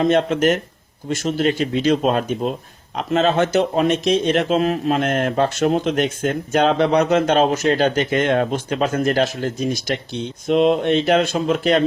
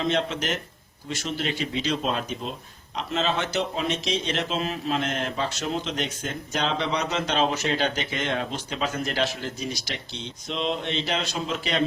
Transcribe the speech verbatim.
আমি আপনাদের খুবই সুন্দর একটি ভিডিও উপহার দিব। আপনারা হয়তো অনেকেই এরকম মানে বাক্সের মতো দেখছেন, যারা ব্যবহার করেন তারা অবশ্যই এটা দেখে বুঝতে পারছেন যে এটা আসলে জিনিসটা কি। সো এইটার সম্পর্কে আমি